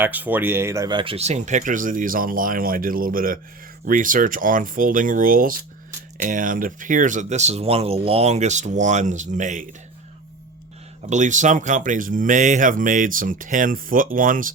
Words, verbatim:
X forty-eight. I've actually seen pictures of these online when I did a little bit of research on folding rules, and it appears that this is one of the longest ones made. I believe some companies may have made some ten foot ones,